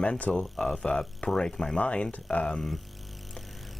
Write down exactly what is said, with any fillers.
mental of uh, Break My Mind. Um,